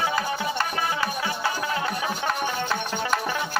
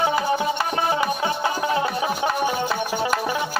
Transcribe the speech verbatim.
(no speech)